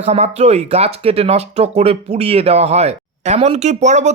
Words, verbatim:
দেখা মাত্রই গাছ কেটে নষ্ট করে পুড়িয়ে দেওয়া হয়। এমনকি পরবর্তী